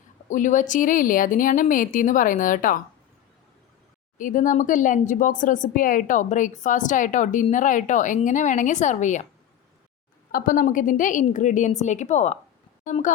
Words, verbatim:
ഉലുവച്ചീരയില്ലേ, അതിനെയാണ് മേത്തി എന്ന് പറയുന്നത് കേട്ടോ. ഇത് നമുക്ക് ലഞ്ച് ബോക്സ് റെസിപ്പി ആയിട്ടോ ബ്രേക്ക്ഫാസ്റ്റ് ആയിട്ടോ ഡിന്നറായിട്ടോ എങ്ങനെ വേണമെങ്കിൽ സെർവ് ചെയ്യാം. അപ്പോൾ നമുക്കിതിൻ്റെ ഇൻഗ്രീഡിയൻസിലേക്ക് പോവാം. നമുക്ക്